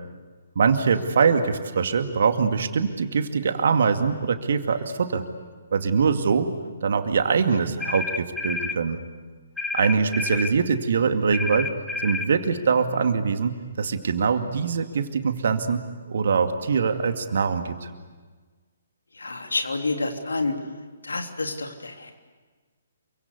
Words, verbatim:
Manche Pfeilgiftfrösche brauchen bestimmte giftige Ameisen oder Käfer als Futter, weil sie nur so dann auch ihr eigenes Hautgift bilden können. Einige spezialisierte Tiere im Regenwald sind wirklich darauf angewiesen, dass sie genau diese giftigen Pflanzen oder auch Tiere als Nahrung gibt. Ja, schau dir das an. Das ist doch der